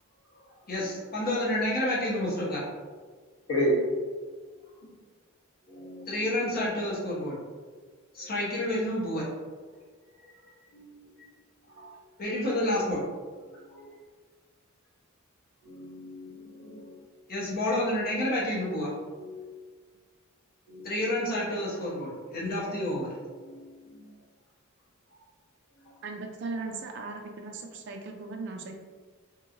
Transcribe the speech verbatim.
Yes പന്ത് വന്നിട്ടുണ്ട്. എങ്ങനെ ബാറ്റ് ചെയ്തു മുസ്തഫ? ത്രീ റൺസ് ആയിട്ട് സ്കോർ ബോർഡ്. സ്ട്രൈക്കിൽ വരുന്നു Bhuvan. Waiting for the last ball. Yes ball വന്നിട്ടുണ്ട്. എങ്ങനെ ബാറ്റ് ചെയ്തു ഭുവൻ? ത്രീ റൺസ് ആയിട്ട് score board. End of the over. അൻപത്തിനാല് റൺസ്, ആറ് വിക്കറ്റ് നഷ്ടം. സ്ട്രൈക്കിൽ ഭുവൻ, നോൺ സ്ട്രൈക്ക്